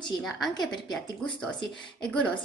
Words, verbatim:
anche per piatti gustosi e golosi